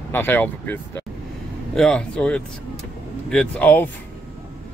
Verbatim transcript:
nachher auf der Piste. Ja, so jetzt geht's auf.